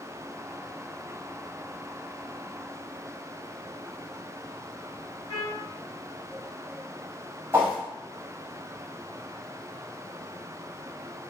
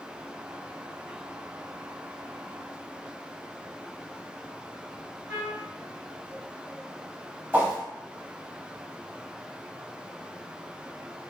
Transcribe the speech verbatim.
(no speech)